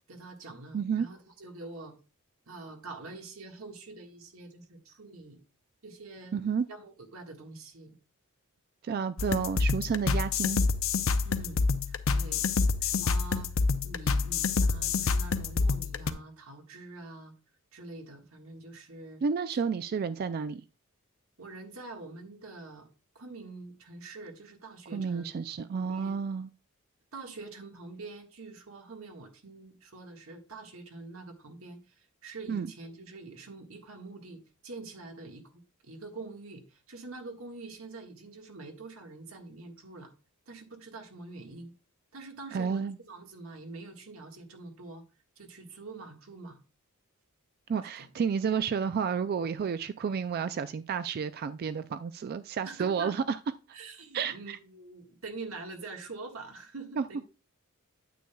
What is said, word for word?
跟他讲了，然嗯哼，后他就给我呃搞了一些后续的一些就是处理这些嗯哼，妖魔鬼怪的东西。这就俗称的押金。嗯，对，什么米米啊，就是那种糯米啊、桃汁啊之类的，反正就是那那时候你是人在哪里？我人在我们的昆明城市，就是大学昆明城城市旁边。哦。大学城旁边，据说后面我听说的是，大学城那个旁边是以嗯前就是也是一块墓地建起来的一个一个公寓，就是那个公寓现在已经就是没多少人在里面住了，但是不知道什么原因。但是当时我们哎，租房子嘛，也没有去了解这么多，就去租嘛住嘛，哇，是这样。听你这么说的话，如果我以后有去昆明，我要小心大学旁边的房子了，吓死我了。嗯，等你来了再说吧。等